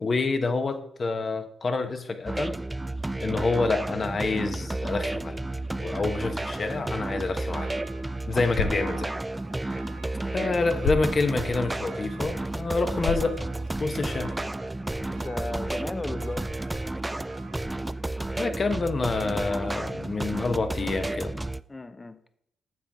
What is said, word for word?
ودهوّة قرر إذ فجأةً إن هو لأ، أنا عايز أرخّم عليه، أول ما شافني في الشارع أنا عايز أرخّم عليه، زي ما كان بيعمل زمان. آآ رمى كلمة كده مش لطيفة، رُحت مهزّق في وسط الشارع. ده زمان والّا دلوقتي؟ لأ الكلام ده من من أربع أيام كده. إمم، إمم.